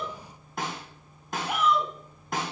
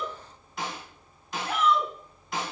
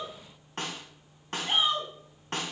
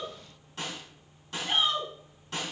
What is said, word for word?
(no speech)